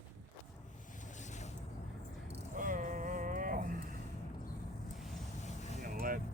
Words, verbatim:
I'm gonna let